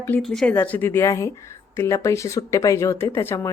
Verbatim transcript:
आपली इथली शेजारची दिदी आहे, तिला पैसे सुट्टे पाहिजे होते त्याच्यामुळे